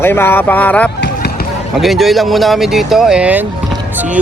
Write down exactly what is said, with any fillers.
Okay mga kapangarap, mag-enjoy lang muna kami dito and see you.